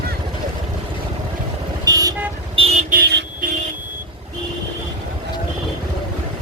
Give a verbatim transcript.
(no speech)